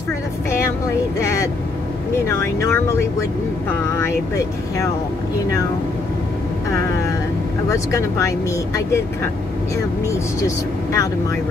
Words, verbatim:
For the family that, you know, I normally wouldn't buy, but hell, you know, uh, I was going to buy meat. I did cut, you know, meat's just out of my